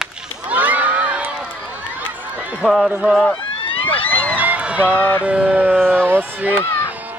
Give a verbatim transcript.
ファウルファウルファウル惜しい。